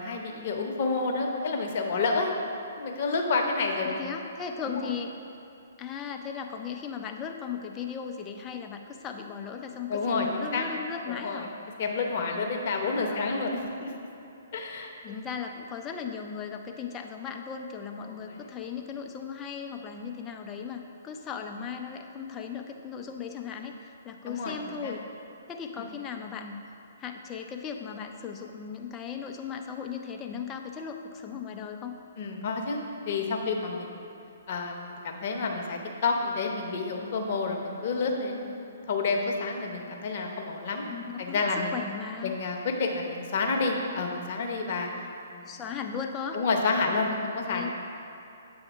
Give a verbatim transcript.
hay bị, kiểu, ứng FOMO nữa, có nghĩa là mình sợ bỏ lỡ ấy, mình cứ lướt qua cái này À, rồi thế á? Thế thường ừm. thì à, thế là có nghĩa khi mà bạn lướt qua một cái video gì đấy hay là bạn cứ sợ bị bỏ lỡ là xong cứ Đúng rồi, xem chính lướt, lướt, lướt, xác, lướt đúng mãi rồi, hả? xem lướt hoài, lướt đến ba bốn giờ sáng luôn. Tính ra là cũng có rất là nhiều người gặp cái tình trạng giống bạn luôn, kiểu là, mọi người cứ thấy những cái nội dung hay hoặc là như thế nào đấy mà cứ sợ là mai nó lại không thấy nữa cái nội dung đấy chẳng hạn ấy, là cứ Đúng rồi, xem chính xác. thôi. Thế thì có khi Ừm. nào mà bạn hạn chế cái việc mà bạn sử dụng những cái nội dung mạng xã hội như thế để nâng cao cái chất lượng cuộc sống ở ngoài đời không? Ừm, có chứ. Thì sau khi mà mình, ờ, cảm thấy là mình xài TikTok như thế, mình bị ứng FOMO rồi mình cứ lướt đến thâu đêm suốt sáng thì mình cảm thấy là không ổn lắm. Ừm, nó Thành cũng ra hại là sức mình khỏe mà. mình, à, quyết định là mình xóa nó đi, ờ, mình xóa nó đi và, ừm Xóa hẳn luôn cơ á? đúng rồi, xóa hẳn luôn, mình không có xài.